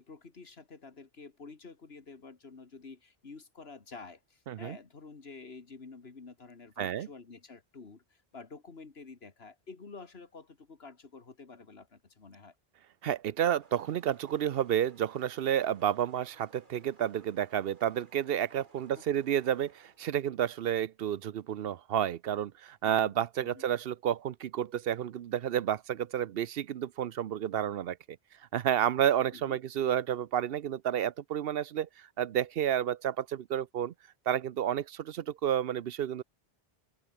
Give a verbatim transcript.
প্রকৃতির সাথে তাদেরকে পরিচয় করিয়ে দেবার জন্য যদি ইউজ করা যায়, হু, হু। হ্যাঁ? ধরুন যে এই যেবিন্ন বিভিন্ন ধরনের হ্যাঁ। ভার্চুয়াল নেচার ট্যুর বা ডকুমেন্টারি দেখা, এগুলো আসলে কতটুকু কার্যকর হতে পারে বলে আপনার কাছে মনে হয়? হ্যাঁ, এটা তখনই কার্যকরী হবে যখন আসলে আ বাবা-মা সাথে থেকে তাদেরকে দেখাবে। তাদেরকে যে একা ফোনটা ছেড়ে দিয়ে যাবে সেটা কিন্তু আসলে একটু ঝুঁকিপূর্ণ হয়। কারণ আ বাচ্চা-কাচ্চারা আসলে কখন কি করতেছে এখন কিন্তু দেখা যায় বাচ্চা-কাচ্চারা বেশি কিন্তু ফোন সম্পর্কে ধারণা রাখে। হ্যাঁ, আমরা অনেক হুম, সময় কিছু হয়তো পারি না কিন্তু তারা এত পরিমাণে আসলে আ দেখে আর বা চাপাচাপি করে ফোন, তারা কিন্তু অনেক ছোট, ছোট ক মানে বিষয় কিন্তু